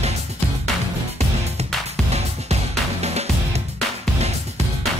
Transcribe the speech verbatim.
(no speech)